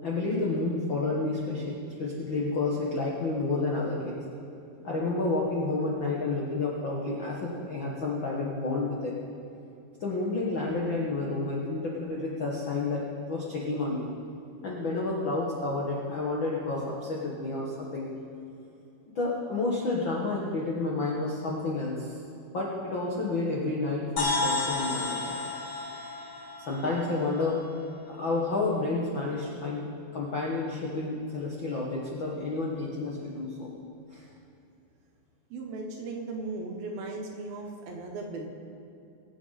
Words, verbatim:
I believe the moon followed me speci- specifically because it liked me more than other games. I remember walking home at night and looking up proudly as if I had some private bond with it. If the moonlight landed in my room, I interpreted it as a sign that it was checking on me. And whenever clouds covered it, I wondered it was upset with me or something. The emotional drama I created in my mind was something else, but it also made every night feel personal and magical. Sometimes I wonder how, how our brains manage to find companionship in celestial objects without anyone teaching us to do so. You mentioning the moon reminds me of another bill